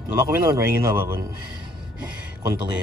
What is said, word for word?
Nama aku memang main nawa pun kontrol